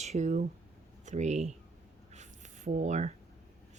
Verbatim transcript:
two, three, four,